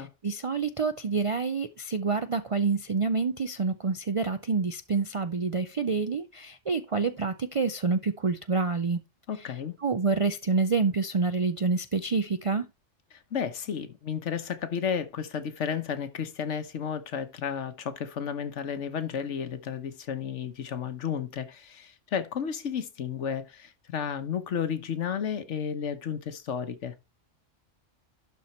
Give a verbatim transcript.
Di solito ti direi si guarda quali insegnamenti sono considerati indispensabili dai fedeli e quali pratiche sono più culturali. Ok. Tu vorresti un esempio su una religione specifica? Beh, sì, mi interessa capire questa differenza nel cristianesimo, cioè tra ciò che è fondamentale nei Vangeli e le tradizioni, diciamo, aggiunte. Cioè, come si distingue tra nucleo originale e le aggiunte storiche?